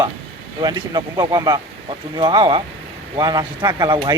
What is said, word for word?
Waandishi, mnakumbuka kwamba watuhumiwa hawa wana shtaka la uhaini.